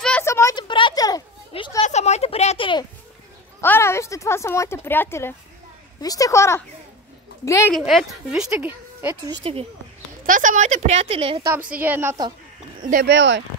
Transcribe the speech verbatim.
Това са моите приятели! Виж, това са моите приятели! Ора, вижте, това са моите приятели! Вижте, хора! Гледай ги, ето, вижте ги! Ето, вижте ги! Това са моите приятели! Там седи едната. Дебела е.